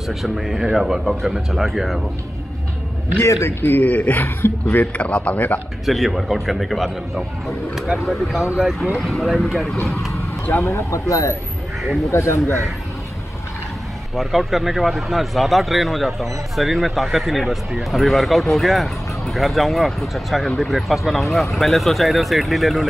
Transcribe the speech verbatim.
Section में ही है या वर्कआउट करने चला गया है वो। ये देखिए वेट कर रहा था मेरा। चलिए वर्कआउट करने के बाद मिलता हूँ। कट कर दिखाऊंगा इसको मलाई निकाल के। जाम है ना पतला है, वो मोटा जाम जाए। वर्कआउट करने के बाद इतना ज़्यादा ट्रेन हो जाता हूँ, शरीर में ताकत ही नहीं बचती है। अभी वर्कआउट हो गया है, घर जाऊँगा, कुछ अच्छा हेल्दी ब्रेकफास्ट बनाऊँगा। पहले सोचा इधर से इडली ले लूँ,